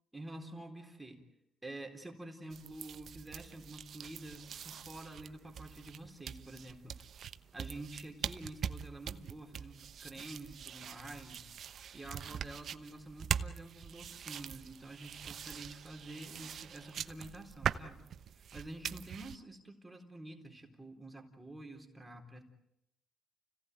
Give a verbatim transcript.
Em relação ao buffet, é, se eu, por exemplo, fizesse algumas comidas por fora além do pacote de vocês, por exemplo, a gente aqui, minha esposa, ela é muito boa fazendo creme e tudo mais, e a avó dela também gosta muito de fazer alguns docinhos, então a gente gostaria de fazer esse, essa complementação, sabe? Mas a gente não tem umas estruturas bonitas, tipo uns apoios para